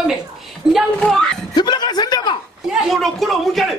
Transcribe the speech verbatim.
Nyangbo. Ibula ka sendema. Mono kulo mukale.